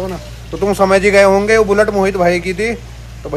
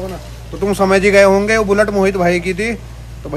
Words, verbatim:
तो तुम समझ ही गए होंगे वो बुलेट मोहित भाई की थी।